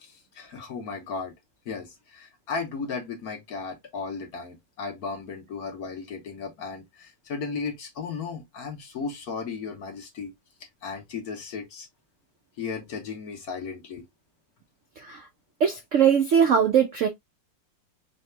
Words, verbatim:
Oh my god, yes. I do that with my cat all the time. I bump into her while getting up, and suddenly it's, oh no, I'm so sorry, Your Majesty. And she just sits here judging me silently. It's crazy how they trick